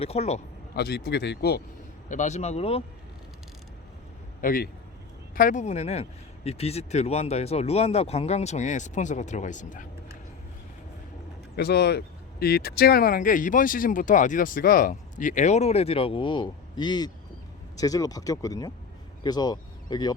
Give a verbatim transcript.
컬러 아주 이쁘게 돼 있고, 마지막으로 여기 팔 부분에는 이 비지트 루안다에서 루안다 관광청의 스폰서가 들어가 있습니다. 그래서 이 특징할 만한 게 이번 시즌부터 아디다스가 이 에어로레드라고 이 재질로 바뀌었거든요. 그래서 여기 옆